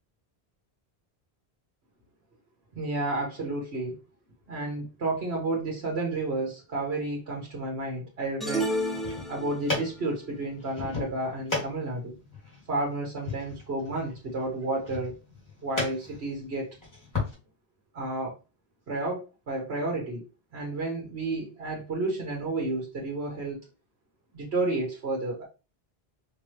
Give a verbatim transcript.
Yeah, absolutely. And talking about the southern rivers, Kaveri comes to my mind. I read about the disputes between Karnataka and Tamil Nadu. Farmers sometimes go months without water, while cities get uh, prior- pri- priority. And when we add pollution and overuse, the river health deteriorates further.